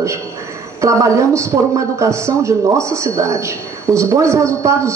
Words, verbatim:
Trabalhamos por uma educação de nossa cidade. Os bons resultados